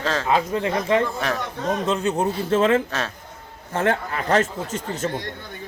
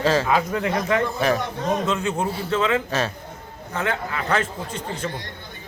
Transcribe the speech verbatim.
আসবেন এখানটায়, মন ধরে যে গরু কিনতে পারেন তাহলে আঠাইশ পঁচিশ তিরিশে মন